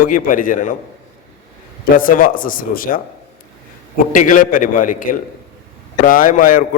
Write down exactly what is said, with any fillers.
രോഗി പരിചരണം, പ്രസവ ശുശ്രൂഷ, കുട്ടികളെ പരിപാലിക്കൽ, പ്രായമായവർക്ക്